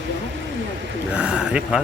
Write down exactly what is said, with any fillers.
야, 이 봐.